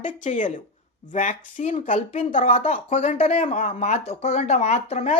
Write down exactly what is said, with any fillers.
అంటే చేయలేవు. వ్యాక్సిన్ కలిపిన తర్వాత ఒక్క గంటనే మా ఒక్క గంట మాత్రమే